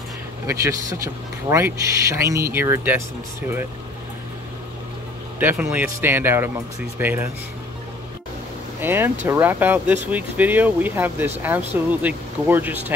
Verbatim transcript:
with just such a bright, shiny iridescence to it. Definitely a standout amongst these betas. And to wrap out this week's video, we have this absolutely gorgeous tank.